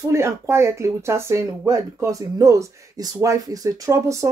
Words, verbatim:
peacefully and quietly without saying a word, because he knows his wife is a troublesome